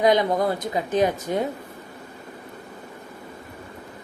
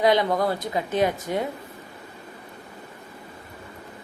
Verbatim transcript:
வேலை முகம் வச்சு கட்டியாச்சு.